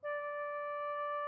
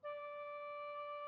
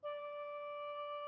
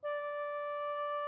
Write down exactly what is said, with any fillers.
(no speech)